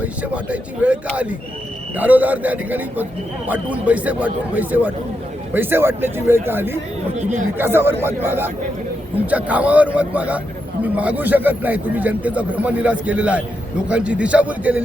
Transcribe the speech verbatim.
पैसे वाटायची वेळ का आली? दारोदार त्या ठिकाणी पाठवून पैसे पाठवून पैसे वाटून पैसे वाटण्याची वेळ का आली? तुम्ही विकासावर मत मागा, तुमच्या कामावर मत मागा. तुम्ही मागू शकत नाही. तुम्ही जनतेचा भ्रमनिराश केलेला आहे, लोकांची दिशाभूल केलेली